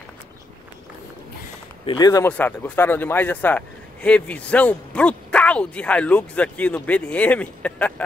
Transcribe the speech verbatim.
Beleza, moçada? Gostaram demais dessa revisão brutal de Hilux aqui no B D M?